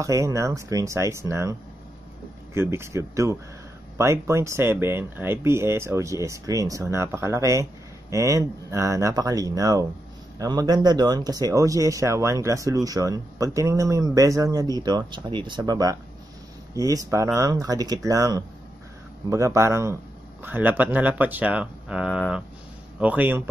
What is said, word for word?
laki ng screen size ng Cubix Cube two. five point seven I P S O G S screen. So, napakalaki and uh, napakalinaw. Ang maganda doon, kasi O G S siya, one glass solution. Pag tinignan mo yung bezel niya dito, tsaka dito sa baba, is parang nakadikit lang. Kumbaga, parang lapat na lapat siya. Uh, okay yung